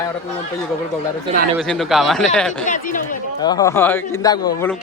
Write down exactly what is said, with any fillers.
orang ngomong juga belum kelar itu nane mesin tuh kamar deh. Oh, kita gue belum